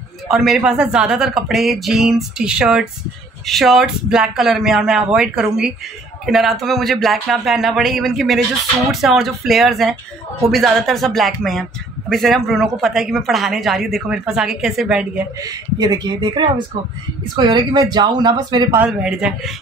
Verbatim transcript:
और मेरे पास ना ज़्यादातर कपड़े jeans T shirts shirts black colour में, और मैं अवॉइड करूँगी कि नवरात्रों में मुझे ब्लैक ना पहनना पड़े। इवन कि मेरे जो सूट्स हैं और जो फ्लेयर्स हैं वो भी ज़्यादातर सब ब्लैक में हैं। अभी से हम ब्रूनो को पता है कि मैं पढ़ाने जा रही हूँ। देखो मेरे पास आगे कैसे बैठ गया, ये देखिए, देख रहे हैं आप इसको इसको ये हो रहा है कि मैं जाऊँ ना, बस मेरे पास बैठ जाए।